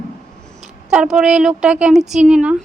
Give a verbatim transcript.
তারপরে এই লোকটাকে আমি চিনি না।